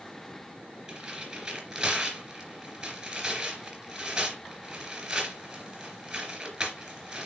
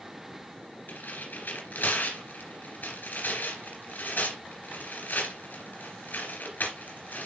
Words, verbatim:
(no speech)